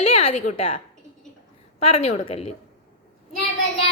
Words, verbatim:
അല്ലേ ആദികുട്ടാ? പറഞ്ഞു കൊടുക്കല്ലേ.